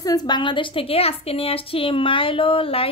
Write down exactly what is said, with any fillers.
বাংলাদেশ থেকে আজকে নিয়ে আসছি মাইলো লাইট